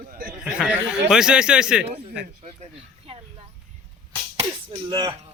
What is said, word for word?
হয়েছে হয়েছে হয়েছে বিসমিল্লাহ